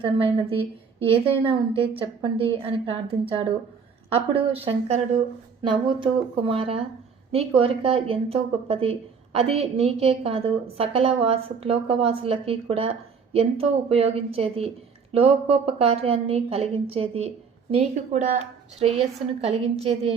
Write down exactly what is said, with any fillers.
ఇష్టమైనది ఏదైనా ఉంటే చెప్పండి అని ప్రార్థించాడు. అప్పుడు శంకరుడు నవ్వుతూ, కుమార, నీ కోరిక ఎంతో గొప్పది. అది నీకే కాదు, సకల వాసు లోకవాసులకి కూడా ఎంతో ఉపయోగించేది, లోకోపకార్యాన్ని కలిగించేది, నీకు కూడా శ్రేయస్సును కలిగించేది